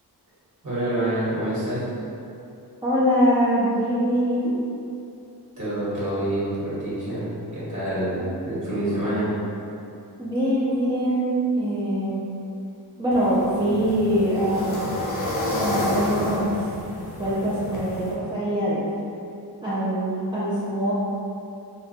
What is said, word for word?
Hola Lorena, ¿cómo estás? Hola, bien, bien, ¿y tú? Todo, todo bien, por dicha. ¿Qué tal el fin de semana? Bien, bien. eh, bueno, fui a, a dar unas vueltas, unas vuelticas ahí al, al, al smog.